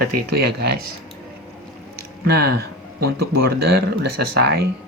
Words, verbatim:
Seperti itu ya guys. Nah, untuk border udah selesai.